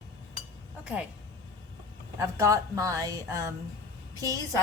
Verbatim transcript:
Okay, I've got my um, peas.